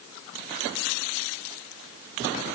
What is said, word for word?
(no speech)